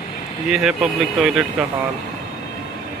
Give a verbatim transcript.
ये है public toilet का हाल।